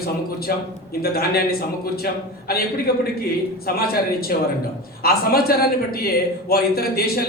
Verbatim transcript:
సమకూర్చాం, ఇంత ధాన్యాన్ని సమకూర్చాం అని ఎప్పటికప్పటికి సమాచారాన్ని ఇచ్చేవారంట. ఆ సమాచారాన్ని బట్టి ఇతర దేశాలు